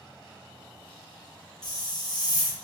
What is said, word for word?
(no speech)